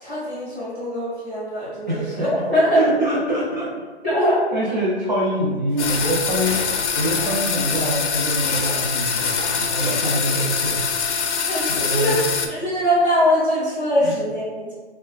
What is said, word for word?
超级英雄动作片了，真的是。但是超英已经，我觉得超英，我觉得超英已经来不及了。确实，因为就是那个漫威最初的时间。